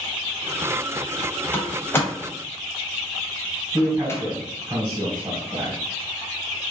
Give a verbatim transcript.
Two had the council shot back.